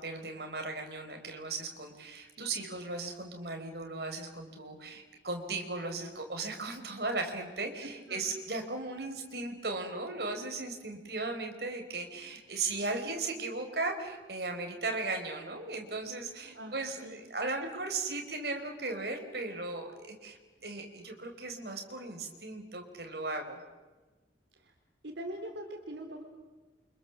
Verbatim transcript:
de mamá regañona, que lo haces con tus hijos, lo haces con tu marido, lo haces con tu contigo, lo haces co o sea, con toda la gente, es ya como un instinto, ¿no? Lo haces instintivamente de que, eh, si alguien se equivoca, eh, amerita regaño, ¿no? Entonces, pues, Ajá. eh, a la mejor sí tiene algo que ver, pero, eh eh, yo creo que es más por instinto que lo hago. Y también yo creo que tiene un po